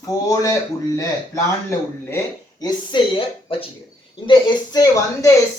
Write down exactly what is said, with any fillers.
போல உள்ள பிளான்ல உள்ள எஸ்ஐய வச்சுக்க. இந்த எஸ்ஐ வந்த எஸ்